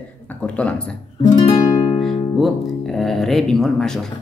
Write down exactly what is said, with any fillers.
accordo Lamsa. O eh, Re bemol maggiore.